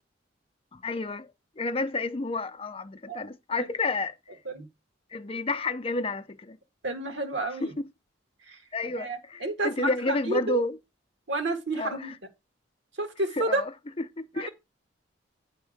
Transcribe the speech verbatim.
ايوه انا بنسى اسمه، هو اه عبد الفتاح بس على فكره فيلم بيضحك جامد على فكره. فيلم حلو قوي. ايوه. انت انت اسمك بيعجبك حميدو برضو. وانا اسمي اه. حميدة. شفتي الصدف. اه.